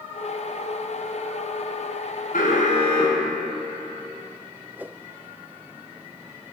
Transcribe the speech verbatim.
(no speech)